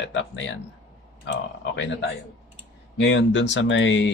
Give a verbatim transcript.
setup na yan. Oh, okay na tayo. Ngayon, dun sa may